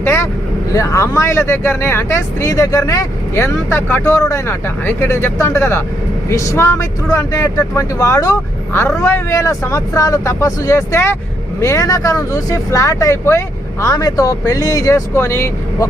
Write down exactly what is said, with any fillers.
అంటే అమ్మాయిల దగ్గరనే అంటే స్త్రీ దగ్గరనే ఎంత కఠోరుడైనట. ఇంకా నేను చెప్తాను కదా, విశ్వామిత్రుడు అనేటటువంటి వాడు అరవై వేల సంవత్సరాలు తపస్సు చేస్తే మేనకను చూసి ఫ్లాట్ అయిపోయి ఆమెతో పెళ్లి చేసుకొని ఒక